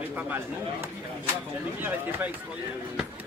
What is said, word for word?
Pas mal. La lumière n'était pas extraordinaire.